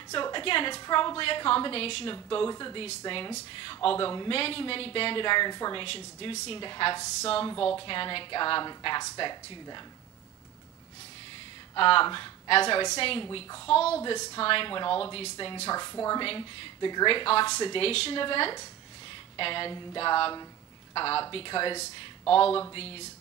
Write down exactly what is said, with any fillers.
So again, it's probably a combination of both of these things, although many, many banded iron formations do seem to have some volcanic um, aspect to them. Um, as I was saying, we call this time when all of these things are forming the Great Oxidation Event, and um, uh, because all of these